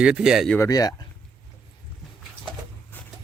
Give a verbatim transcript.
ชีวิตพี่อยู่แบบพี่